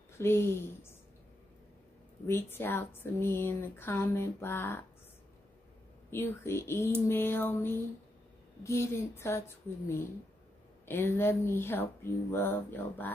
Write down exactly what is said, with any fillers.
please reach out to me in the comment box. You could email me. Get in touch with me and let me help you love your body.